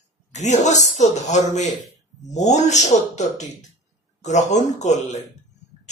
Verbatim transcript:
গৃহস্থ ধর্মের মূল সত্যটি গ্রহণ করলেন।